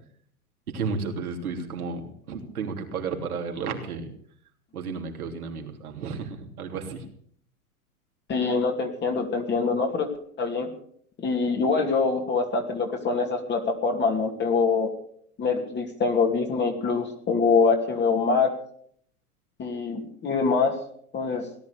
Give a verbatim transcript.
Y que muchas veces tú dices como, tengo que pagar para verla porque, o si no me quedo sin amigos, ah, algo así. Sí, no te entiendo, te entiendo, ¿no? Pero está bien. Y igual yo uso bastante lo que son esas plataformas, ¿no? Tengo Netflix, tengo Disney Plus, tengo H B O Max y, y demás. Entonces,